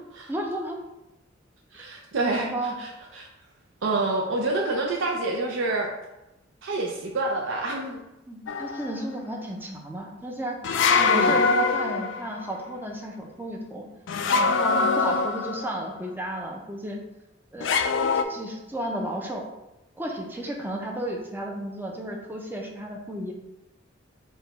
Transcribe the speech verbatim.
问问问。对，嗯，我觉得可能这大姐就是她也习惯了吧。他自己素质还挺强的，但是有事儿说话你看好偷的下手偷一偷，然后不好偷的就算了，回家了，估计呃这是作案的老手。或许其实可能他都有其他的工作，就是偷窃是他的副业。